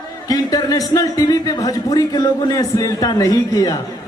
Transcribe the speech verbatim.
कि international TV पे भोजपुरी के लोगों ने अश्लीलता नहीं किया।